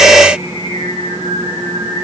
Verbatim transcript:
(no speech)